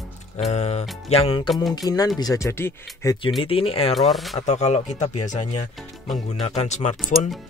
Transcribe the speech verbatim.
Uh, yang kemungkinan bisa jadi head unit ini error, atau kalau kita biasanya menggunakan smartphone